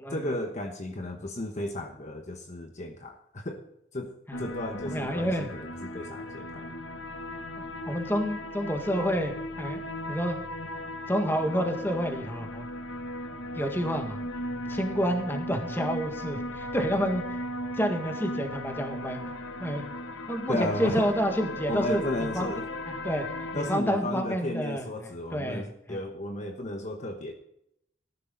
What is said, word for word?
这个感情可能不是非常的就是健康，这这段就是关系可能不是非常健康。我们中中国社会，哎，比如说中华文化的社会里头，有句话嘛，清官难断家务事。对他们家庭的细节，坦白讲，我们呃目前接受到细节都是女方，对女方单方面的，对，也我们也不能说特别。